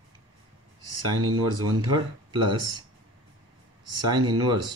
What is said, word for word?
sine inverse one third plus sine inverse